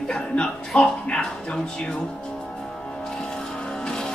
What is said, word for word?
Got enough talk now, don't you?